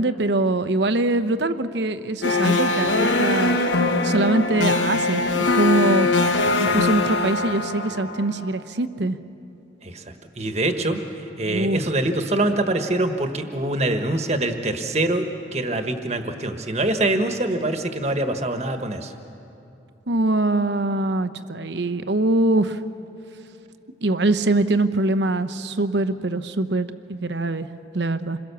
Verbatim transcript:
Pero igual es brutal porque eso es algo que Argentina solamente hace. Como incluso en otros países yo sé que esa cuestión ni siquiera existe. Exacto. Y de hecho, eh, esos delitos solamente aparecieron porque hubo una denuncia del tercero que era la víctima en cuestión. Si no hay esa denuncia, me parece que no habría pasado nada con eso. Wow, chuta ahí. Uf. Igual se metió en un problema súper, pero súper grave, la verdad.